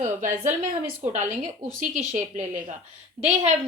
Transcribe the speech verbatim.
Vessel में हम इसको डालेंगे उसी की शेप ले लेगा। They have